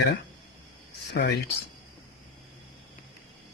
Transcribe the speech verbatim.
sides.